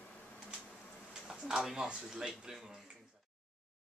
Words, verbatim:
Ali Moss is late bloomer on King's